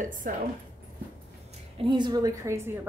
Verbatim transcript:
So, and he's really crazy about